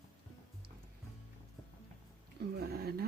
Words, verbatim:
Voilà.